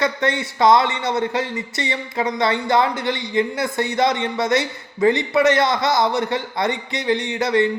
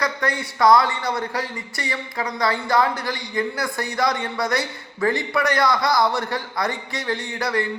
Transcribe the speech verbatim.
ஸ்டாலின் அவர்கள் நிச்சயம் கடந்த ஐந்து ஆண்டுகளில் என்ன செய்தார் என்பதை வெளிப்படையாக அவர்கள் அறிக்கை வெளியிட வேண்டும்.